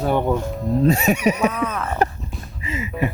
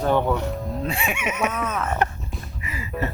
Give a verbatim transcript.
Asawa ko. Wow.